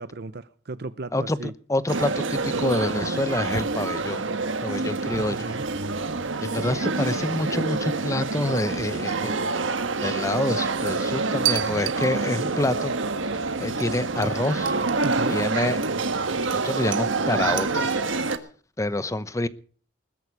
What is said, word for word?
a preguntar, ¿qué otro plato? Otro, así? Otro plato típico de Venezuela es el pabellón, el pabellón criollo. En verdad se parecen mucho, muchos platos de, de, de, del lado del sur también, porque es que es un plato que tiene arroz, uh-huh. tiene, nosotros le llamamos caraotas, pero son fritos.